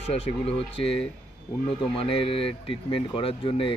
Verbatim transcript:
সেগুলো হচ্ছে উন্নত মানের ট্রিটমেন্ট করার জন্য